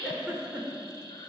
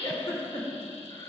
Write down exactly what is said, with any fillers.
(no speech)